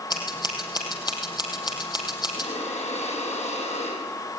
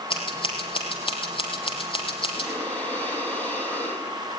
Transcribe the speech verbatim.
(no speech)